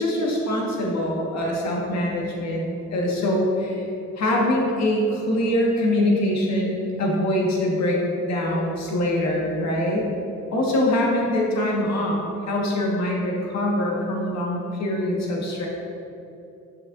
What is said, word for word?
just responsible uh, self management. Uh, so, having a clear communication avoids the breakdowns later, right? Also, having the time off helps your mind recover from long periods of stress.